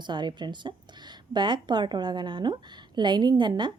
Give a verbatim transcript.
sorry friends, back part ಒಳಗೆ ನಾನು ಲೈನಿಂಗನ್ನು